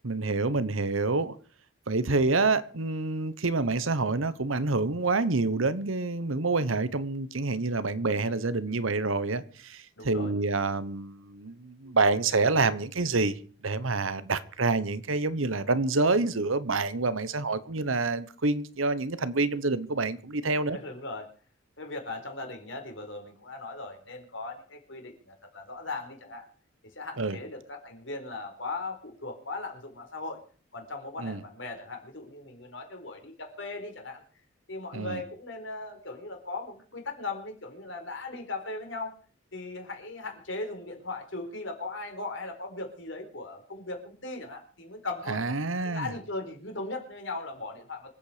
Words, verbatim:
Mình hiểu, mình hiểu. Vậy thì á, ừm, khi mà mạng xã hội nó cũng ảnh hưởng quá nhiều đến cái những mối quan hệ trong chẳng hạn như là bạn bè hay là gia đình như vậy rồi á, Đúng rồi. thì, ờm, bạn sẽ làm những cái gì để mà đặt ra những cái, giống như là, ranh giới giữa bạn và mạng xã hội, cũng như là khuyên cho những cái thành viên trong gia đình của bạn cũng đi theo nữa? Đúng rồi. Cái việc, à, trong gia đình nhá, thì vừa rồi mình cũng đã nói rồi, nên có những cái quy định là thật là rõ ràng đi chẳng hạn, thì sẽ hạn Ừ, chế được các thành viên là quá phụ thuộc, quá lạm dụng mạng xã hội. Còn trong mối quan hệ ừm, bạn bè chẳng hạn, ví dụ như mình vừa nói cái buổi đi cà phê đi chẳng hạn, thì mọi người ừm, cũng nên, ơ, kiểu như là, có một cái quy tắc ngầm đi, kiểu như là, đã đi cà phê với nhau thì hãy hạn chế dùng điện thoại, trừ khi là có ai gọi hay là có việc gì đấy của công việc, công ty chẳng hạn thì mới cầm thôi. Chứ đã đi à, chơi thì cứ thống nhất với nhau là bỏ điện thoại vào